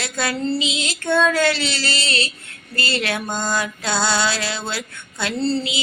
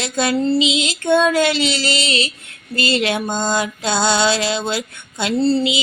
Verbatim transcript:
கண்ணீர் கடலிலே விடமாட்டார் அவர் கண்ணீர்